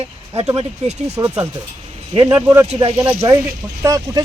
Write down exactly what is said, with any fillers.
Automatic pasting सोडत चालतं. हे नट बोर्डची बॅगेला जॉईंट फक्त कुठे